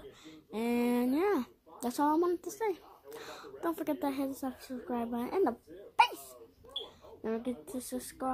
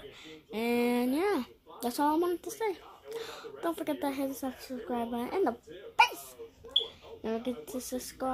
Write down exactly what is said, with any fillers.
And yeah, that's all I wanted to say. Don't forget to hit the subscribe button and the face. Don't forget to subscribe.